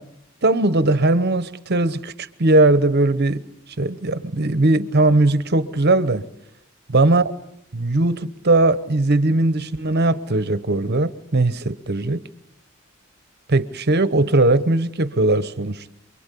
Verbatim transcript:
İstanbul'da da Hermanos Gitarızı küçük bir yerde böyle bir şey yani bir, bir tamam müzik çok güzel de bana YouTube'da izlediğimin dışında ne yaptıracak orada? Ne hissettirecek? Pek bir şey yok. Oturarak müzik yapıyorlar sonuçta.